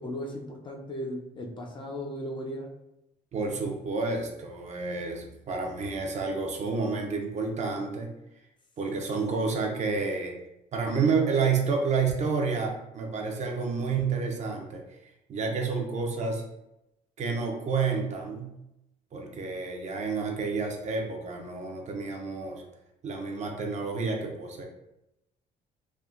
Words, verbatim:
¿O no es importante el, el pasado de la humanidad? Por supuesto, es, para mí es algo sumamente importante porque son cosas que, para mí me- la, histo- la historia me parece algo muy interesante, ya que son cosas que nos cuentan, porque ya en aquellas épocas no, no teníamos la misma tecnología que posee.